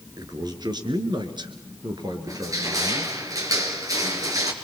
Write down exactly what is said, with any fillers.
"It was just midnight," replied the Californian.